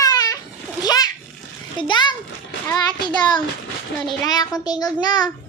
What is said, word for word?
Ya. Tidong. Awa, tidong. No, nilaya akong tingog, no.